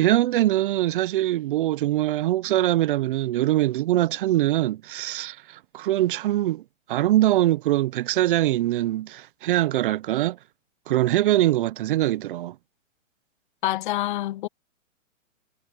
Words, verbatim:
해운대는 사실 뭐 정말 한국 사람이라면은 여름에 누구나 찾는 그런 참 아름다운 그런 백사장이 있는 해안가랄까? 그런 해변인 것 같은 생각이 들어. 맞아. 뭐